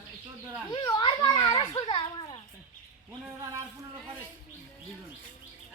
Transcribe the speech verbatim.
চোদ্দ রান পনেরো রান আর পনেরো করে